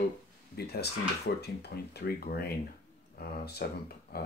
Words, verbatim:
Be testing the fourteen point three grain, uh, seven, uh,